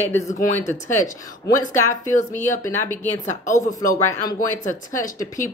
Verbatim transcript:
this is going to touch. Once God fills me up and I begin to overflow, right, I'm going to touch the people